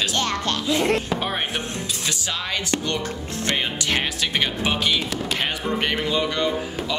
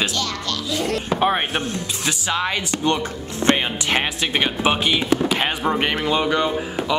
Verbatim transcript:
This yeah, okay. Alright, the, the sides look fantastic. They got Bucky, Hasbro Gaming logo.